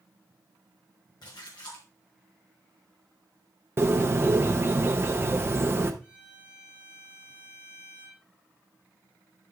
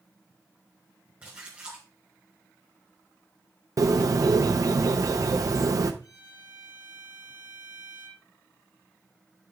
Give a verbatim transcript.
(no speech)